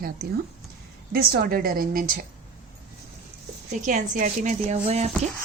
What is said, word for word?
जाती हूँ। Disordered arrangement है, देखिए एनसीईआरटी में दिया हुआ है आपके।